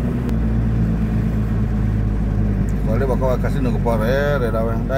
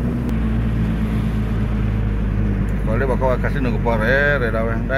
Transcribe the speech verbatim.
Balik bakal kasih nunggu pare, reda weh.